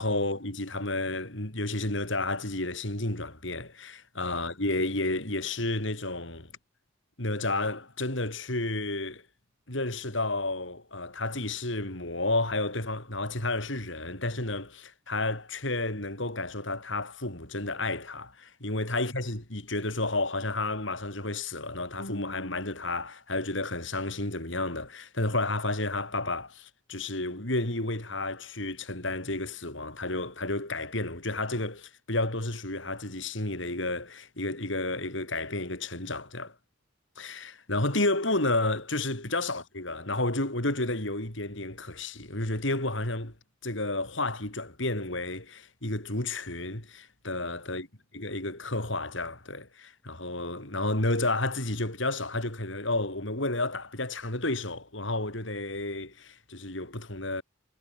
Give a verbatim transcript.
后以及他们，嗯尤其是哪吒他自己的心境转变，啊、也也也是那种哪吒真的去认识到，呃，他自己是魔，还有对方，然后其他人是人，但是呢，他却能够感受到他父母真的爱他，因为他一开始也觉得说，好，好像他马上就会死了，然后他父母还瞒着他，他就觉得很伤心，怎么样的，但是后来他发现他爸爸。就是愿意为他去承担这个死亡，他就他就改变了。我觉得他这个比较多是属于他自己心里的一个一个一个一个改变，一个成长这样。然后第二部呢，就是比较少这个，然后我就我就觉得有一点点可惜，我就觉得第二部好像这个话题转变为一个族群的的一个一个刻画这样，对，然后然后哪吒他自己就比较少，他就可能哦，我们为了要打比较强的对手，然后我就得就是有不同的。